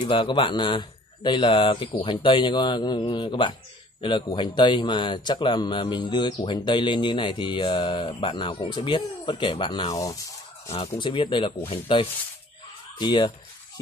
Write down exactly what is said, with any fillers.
Và các bạn, đây là cái củ hành tây nha các bạn. Đây là củ hành tây mà chắc là mình đưa cái củ hành tây lên như thế này thì bạn nào cũng sẽ biết, bất kể bạn nào cũng sẽ biết đây là củ hành tây. Thì